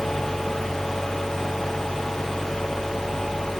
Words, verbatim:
(no speech)